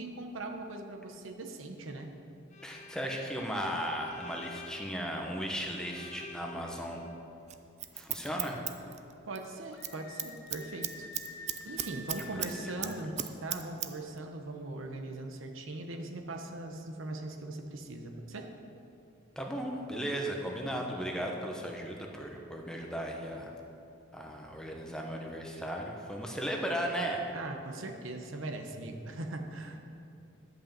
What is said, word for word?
e comprar alguma coisa pra você decente, né? Você acha que uma, uma listinha, um wishlist na Amazon funciona? Pode ser, pode ser, perfeito. Enfim, vamos conversando, tá? Vamos conversando, vamos organizando certinho e daí você me passa as informações que você precisa, pode ser? Tá bom, beleza, combinado. Obrigado pela sua ajuda, por, por me ajudar aí a, a organizar meu aniversário. Vamos celebrar, né? Ah, com certeza, você merece, amigo.